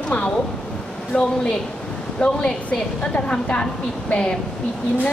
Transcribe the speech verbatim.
เหมาโรงเหล็กโรงเหล็กเสร็จก็จะทำการปิดแบบปิดอินเนอร์